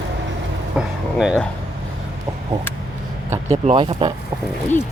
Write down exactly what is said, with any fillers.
ไงโอ้โหกัดเรียบร้อยครับนะโอ้โห